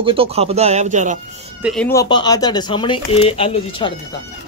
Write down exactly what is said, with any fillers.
ਕਿਤੋਂ ਖਪਦਾ ਆ ਵਿਚਾਰਾ, ਤੇ ਇਹਨੂੰ ਆਪਾਂ ਆ ਤੁਹਾਡੇ ਸਾਹਮਣੇ ਇਹ ਐਲੋ ਜੀ ਛੱਡ ਦਿੱਤਾ।